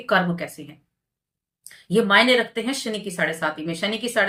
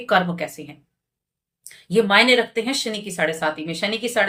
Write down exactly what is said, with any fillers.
कर्म कैसे हैं, ये मायने रखते हैं शनि की साढ़े साती में। शनि की साढ़े